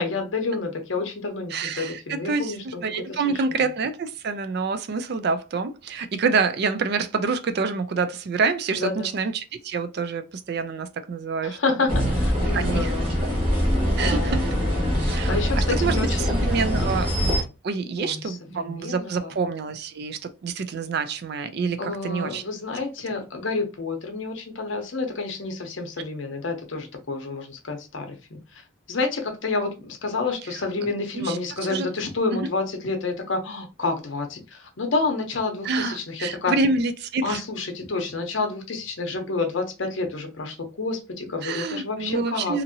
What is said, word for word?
Я отдаленно так, я очень давно не смотрела фильм. Я Это помню, очень что он смешно. Я не какой-то помню смешной. конкретно этой сцены, но смысл, да, в том. И когда я, например, с подружкой тоже мы куда-то собираемся и что-то Да-да. начинаем чудить, я вот тоже постоянно нас так называю, что они. Здорово. А еще, А что кстати, тебе, мне может быть, из очень современного, ой, есть, Ой, что вам зап современного. запомнилось и что действительно значимое или как-то не А, очень? вы знаете, "Гарри Поттер" мне очень понравился. Ну, это, конечно, не совсем современный, да, это тоже такой уже, можно сказать, старый фильм. Знаете, как-то я вот сказала, что современный фильм, а мне Сейчас сказали: "Да уже ты что, ему мгм. двадцать лет". А я такая: "А, как двадцать?" Ну да, он начало двухтысячных. Я такая: Время летит. "А, слушайте, точно, начало двухтысячных же было, двадцать пять лет уже прошло". Господи, говорю, это же вообще Ну, вообще не как?